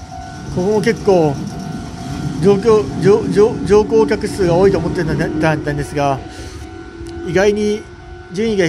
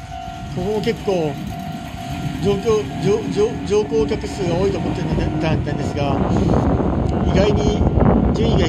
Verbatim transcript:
ここも結構乗降、乗、乗、乗降客数が多いと思ってたんですが、意外に順位が